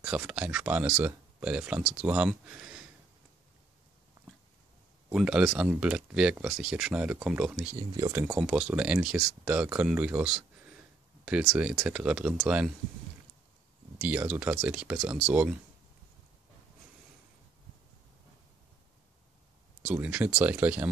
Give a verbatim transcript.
Krafteinsparnisse bei der Pflanze zu haben. Und alles an Blattwerk, was ich jetzt schneide, kommt auch nicht irgendwie auf den Kompost oder ähnliches. Da können durchaus Pilze et cetera drin sein, die also tatsächlich besser entsorgen. So, den Schnitt zeige ich gleich einmal.